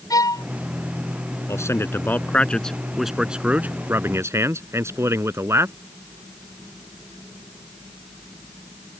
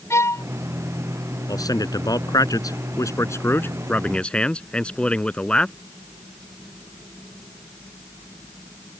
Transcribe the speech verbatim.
"I'll send it to Bob Cratchit's," whispered Scrooge, rubbing his hands, and splitting with a laugh.